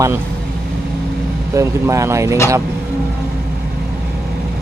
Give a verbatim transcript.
มันเพิ่มขึ้นมาหน่อยนึงครับ